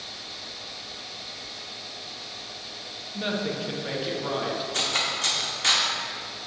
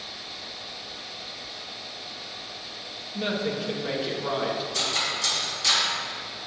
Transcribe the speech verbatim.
Nothing can make it right.